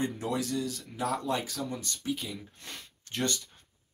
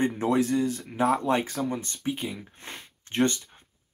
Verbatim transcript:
noises, not like someone speaking, just